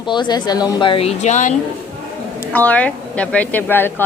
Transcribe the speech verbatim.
Composes the lumbar region or the vertebral column.